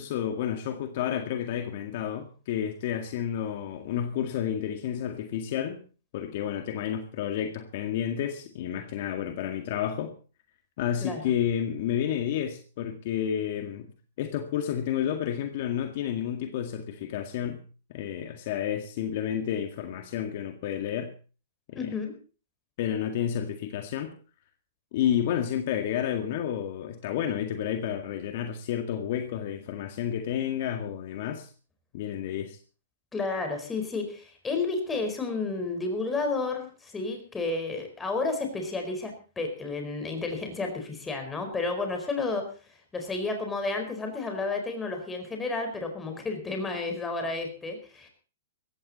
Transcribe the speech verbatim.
Eso, bueno, yo justo ahora creo que te había comentado que estoy haciendo unos cursos de inteligencia artificial porque, bueno, tengo ahí unos proyectos pendientes y más que nada, bueno, para mi trabajo. Así Claro. que me viene de diez porque estos cursos que tengo yo, por ejemplo, no tienen ningún tipo de certificación. Eh, o sea, es simplemente información que uno puede leer, eh, Ujú. pero no tienen certificación. Y bueno, siempre agregar algo nuevo está bueno, ¿viste? Por ahí para rellenar ciertos huecos de información que tengas o demás, vienen de diez. Claro, sí, sí. Él, viste, es un divulgador, sí, que ahora se especializa espe- en inteligencia artificial, ¿no? Pero bueno, yo lo, lo seguía como de antes. Antes hablaba de tecnología en general, pero como que el tema es ahora este.